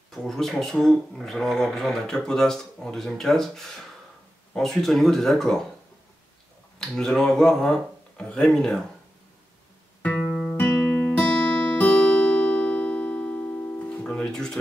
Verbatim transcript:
Pour jouer ce morceau, nous allons avoir besoin d'un capodastre en deuxième case. Ensuite, au niveau des accords, nous allons avoir un Ré mineur. Comme d'habitude, je te